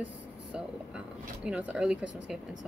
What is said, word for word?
So um you know, it's an early Christmas gift, and so